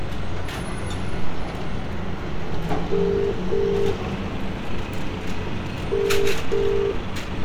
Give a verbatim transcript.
(no speech)